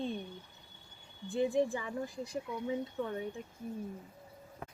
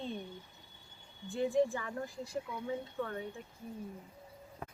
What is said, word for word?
যে যে জানো শেষে কমেন্ট করো এটা কি।